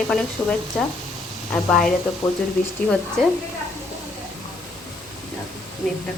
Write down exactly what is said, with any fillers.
অনেক শুভেচ্ছা। আর বাইরে তো প্রচুর বৃষ্টি হচ্ছে।